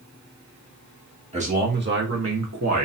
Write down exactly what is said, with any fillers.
As long as I remained quiet,